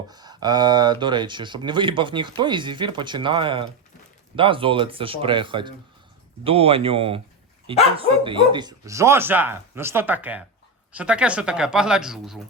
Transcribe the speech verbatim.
Е, до речі, щоб не виїбав ніхто, і Зефір починає, да, золоце шпрехать. Доню, іди сюди, іди сюди. Жожа! Ну що таке? Що таке, що таке? Погладь Жужу.